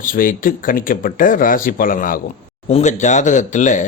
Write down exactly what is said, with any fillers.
வைத்து கணிக்கப்பட்ட ராசி பலனாகும். உங்கள் ஜாதகத்தில்